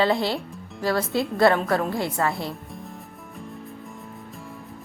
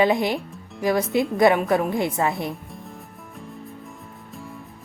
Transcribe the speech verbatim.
आपल्याला हे व्यवस्थित गरम करून घ्यायचं आहे।